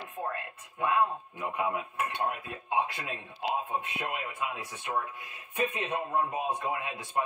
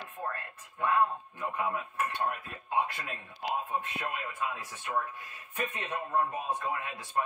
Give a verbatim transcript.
for it. Wow. No comment. All right, the auctioning off of Shohei Ohtani's historic fiftieth home run ball is going ahead despite